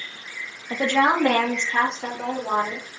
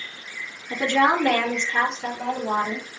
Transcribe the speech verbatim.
If a drowned man is cast up by the water,